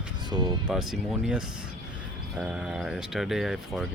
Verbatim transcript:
So parsimonious. Uh, yesterday I forget